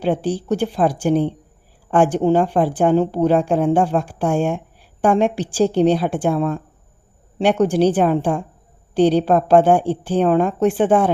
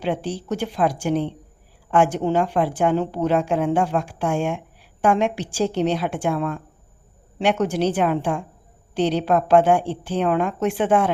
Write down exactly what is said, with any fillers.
ਪ੍ਰਤੀ ਕੁਝ ਫਰਜ਼ ਨੇ। ਅੱਜ ਉਹਨਾਂ ਫਰਜ਼ਾਂ ਨੂੰ ਪੂਰਾ ਕਰਨ ਦਾ ਵਕਤ ਆਇਆ ਤਾਂ ਮੈਂ ਪਿੱਛੇ ਕਿਵੇਂ ਹਟ ਜਾਵਾਂ। ਮੈਂ ਕੁਝ ਨਹੀਂ ਜਾਣਦਾ। ਤੇਰੇ ਪਾਪਾ ਦਾ ਇੱਥੇ ਆਉਣਾ ਕੋਈ ਸਧਾਰਨ